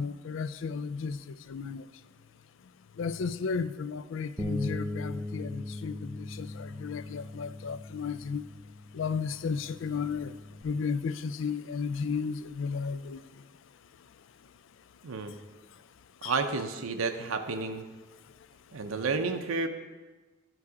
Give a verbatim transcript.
terrestrial logistics are managed. Lessons learned from operating in zero gravity and extreme conditions are directly applied to optimizing long-distance shipping on Earth, improving efficiency, energy use, and reliability. Mm. I can see that happening, and the learning curve